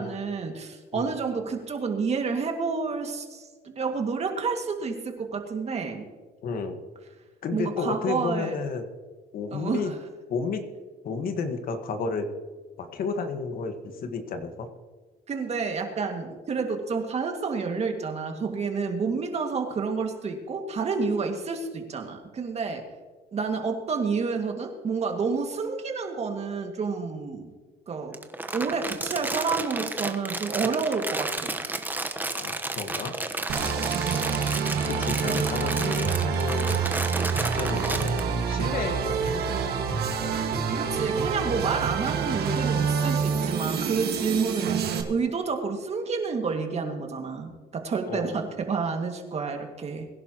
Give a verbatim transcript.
는 어느 음. 정도 그쪽은 이해를 해 볼 려고 노력할 수도 있을 것 같은데 음. 근데 뭔가 또 어떻게 과거에 보면은 못 어 믿, 못 믿, 못 믿으니까 과거를 막 캐고 다니는 거일 수도 있지 않을까? 근데 약간 그래도 좀 가능성이 열려 있잖아. 거기에는 못 믿어서 그런 걸 수도 있고 다른 이유가 있을 수도 있잖아. 근데 나는 어떤 이유에서든 뭔가 너무 숨기는 거는 좀 그러니까 오래 같이 할 사람으로서는 좀 어려울 것 같아. 그런가? 그치, 그런가? 그래. 그치. 그냥 뭐 말 안 하는 일들은 있을 수 있지만 그 질문을 의도적으로 숨기는 걸 얘기하는 거잖아. 그러니까 절대 어. 나한테 말 안 해줄 거야 이렇게.